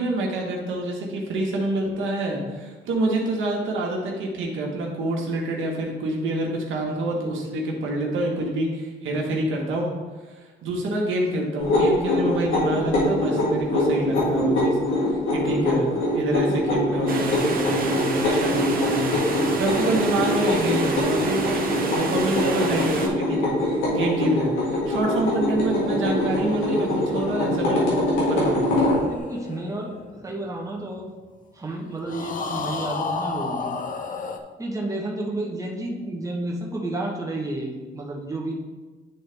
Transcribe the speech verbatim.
मैं क्या करता हूँ, जैसे कि फ्री समय मिलता है तो मुझे तो ज़्यादातर आदत है कि ठीक है अपना कोर्स रिलेटेड या फिर कुछ भी अगर कुछ काम का हो तो उस लेके पढ़ लेता हूँ, कुछ भी हेरा फेरी करता हूँ। दूसरा गेम खेलता हूँ, गेम खेलने में भाई दिमाग लगता है, बस मेरे को सही लगता है वो चीज़ कि ठीक है इधर ऐसे खेलना उधर ऐसे खेलना। कभी कभी दिमाग में एक गेम गेम जीत है। शॉर्ट फॉर्म कंटेंट में इतना जानकारी मिल रही है, कुछ हो रहा है समय कुछ नहीं। और सही बताऊँ ना तो हम मतलब ये नई आदत है ना लोगों की, ये जनरेशन देखो जेन जी जनरेशन को बिगाड़ तो रही है ये, मतलब जो भी